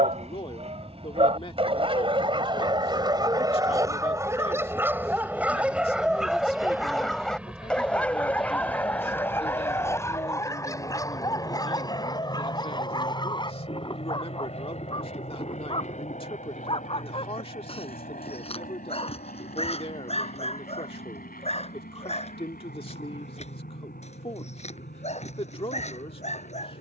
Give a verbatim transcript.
The lawyer, though he had met her once or twice, each time without closing, and said he had spoken with whatever appeared to be harsh, although more intending his own companion, the affair from the horse. He remembered her outburst of that night and interpreted it in a harsher sense than he had ever done. Cold air met him on the threshold. It crept into the sleeves of his coat. Forestry. The drover's